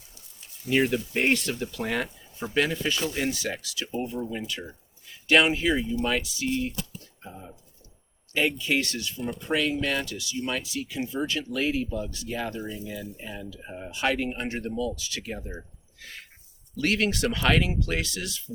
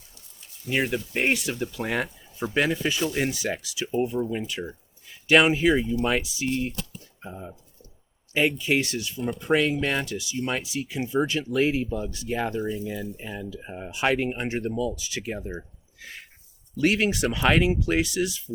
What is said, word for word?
near the base of the plant for beneficial insects to overwinter. Down here you might see uh, egg cases from a praying mantis. You might see convergent ladybugs gathering and, and uh, hiding under the mulch together. Leaving some hiding places